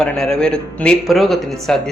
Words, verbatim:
నెరవేరుతుంది, పురోగతిని సాధిస్తుంది.